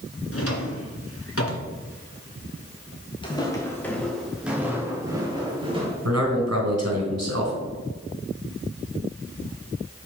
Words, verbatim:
Bernard will probably tell you himself.